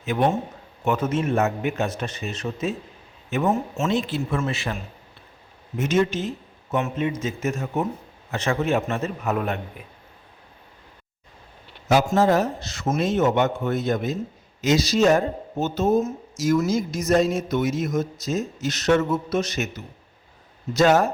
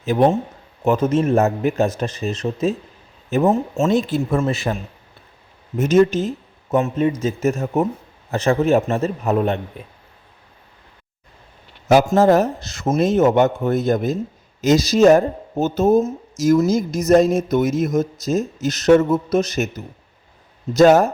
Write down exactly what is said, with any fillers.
এবং কতদিন লাগবে কাজটা শেষ হতে এবং অনেক ইনফরমেশান। ভিডিওটি কমপ্লিট দেখতে থাকুন, আশা করি আপনাদের ভালো লাগবে। আপনারা শুনেই অবাক হয়ে যাবেন, এশিয়ার প্রথম ইউনিক ডিজাইনে তৈরি হচ্ছে ঈশ্বরগুপ্ত সেতু, যা